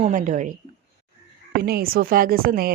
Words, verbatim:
Movement വഴി. പിന്നെ oesophagus നേ